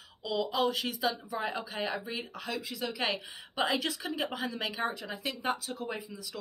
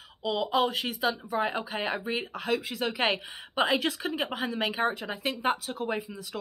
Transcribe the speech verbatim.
or oh, she's done right, okay, I really I hope she's okay, but I just couldn't get behind the main character, and I think that took away from the story